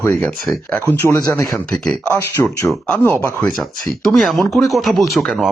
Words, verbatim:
হয়ে গেছে, এখন চলে যান এখান থেকে। আশ্চর্য, আমি অবাক হয়ে যাচ্ছি, তুমি এমন করে কথা বলছো কেন?